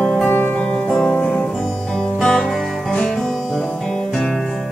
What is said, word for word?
(no speech)